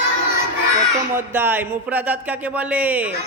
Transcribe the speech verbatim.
প্রথম অধ্যায়। মুফরাদাত কাকে বলে?